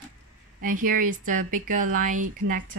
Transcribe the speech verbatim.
And here is the bigger line connector.